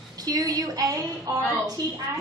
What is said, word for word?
Q U A R T I.